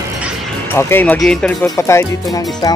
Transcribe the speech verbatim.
Okay, mag-i-interview pa tayo dito ng isang